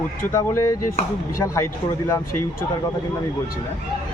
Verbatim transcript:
উচ্চতা বলে যে শুধু বিশাল হাইট করে দিলাম সেই উচ্চতার কথা কিন্তু আমি বলছি না।